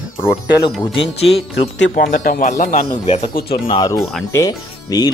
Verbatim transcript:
రొట్టెలు భుజించి తృప్తి పొందటం వల్ల నన్ను వెతుకుచున్నారు. అంటే